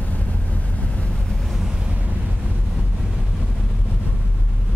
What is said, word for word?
(no speech)